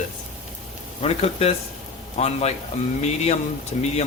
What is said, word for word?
this. We're gonna cook this on like a medium to medium